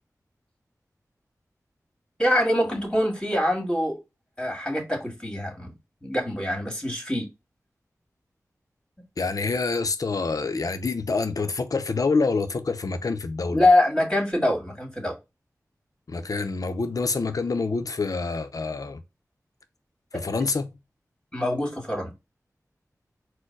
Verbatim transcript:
يعني ممكن تكون في عنده آه، حاجات تاكل فيها جنبه يعني، بس مش فيه. يعني هي يا اسطى، يعني دي انت انت بتفكر في دولة ولا بتفكر في مكان في الدولة؟ لا، مكان في دولة، مكان في دولة. مكان موجود ده، مثلا المكان ده موجود في آه، في فرنسا؟ موجود في فرنسا.